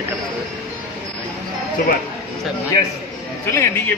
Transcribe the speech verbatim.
Super. S சொல்லுங்க நீங்க